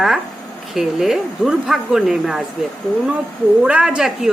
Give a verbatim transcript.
খেলে দুর্ভাগ্য নেমে আসবে। কোনো পোড়া জাতীয়